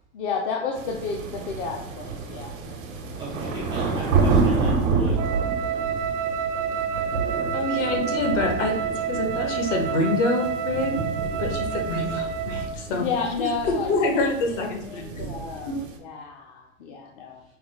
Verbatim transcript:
Yeah, that was the big, the big ask, yeah. Okay, that question Oh yeah, I did, but I because I thought she said Ringo Rig, but she said Rainbow Rig. So Yeah, no, I heard it the second time. uh, yeah, yeah, no.